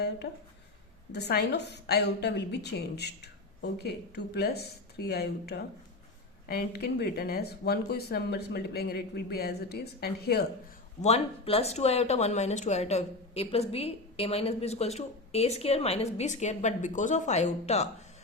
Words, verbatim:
iota, the sign of iota will be changed. Okay, two plus three iota, and it can be written as one को इस number से multiplying rate will be as it is, and here one plus two iota, one minus two iota, a plus b, a minus b is equals to a square minus b square, but because of iota